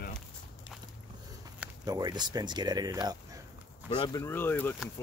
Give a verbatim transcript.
Don't worry, the spins get edited out. But I've been really looking forward